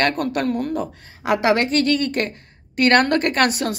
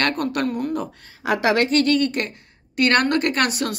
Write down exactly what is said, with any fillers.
con todo el mundo. Hasta Becky G que tirando que canción